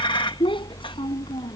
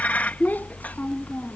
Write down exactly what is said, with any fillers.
Miss Congo.